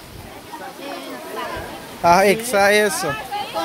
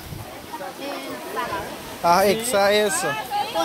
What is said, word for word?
Ah, extra eso.